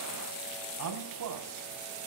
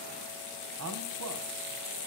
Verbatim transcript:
Unplus.